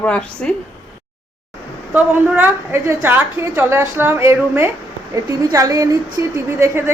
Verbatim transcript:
আসছি। তো বন্ধুরা এই যে চা খেয়ে চলে আসলাম এই রুমে, টিভি চালিয়ে নিচ্ছি, টিভি দেখে দেখে